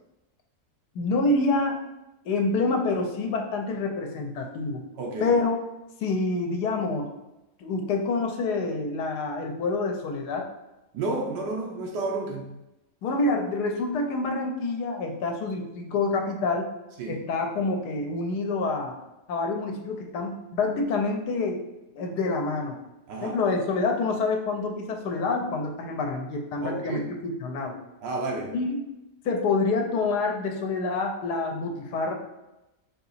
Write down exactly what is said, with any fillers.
No diría emblema, pero sí bastante representativo. Okay. Pero si, digamos, ¿usted conoce la, el pueblo de Soledad? No, no, no, no, no he estado nunca. Bueno, mira, resulta que en Barranquilla está su distrito capital, sí. que está como que unido a, a varios municipios que están prácticamente de la mano. Por ejemplo, en Soledad tú no sabes cuándo pisas Soledad, cuando estás en Barranquilla, están okay. prácticamente fusionados. Ah, vale. Y se podría tomar de Soledad la butifarra,